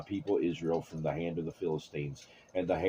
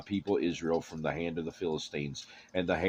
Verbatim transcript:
people Israel from the hand of the Philistines, and the